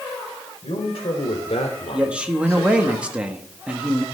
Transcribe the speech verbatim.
The only trouble with that, Mom... Yet she went away next day, and he...